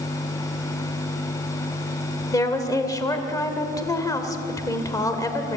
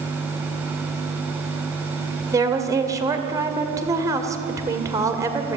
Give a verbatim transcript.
There was a short drive up to the house between tall evergreens.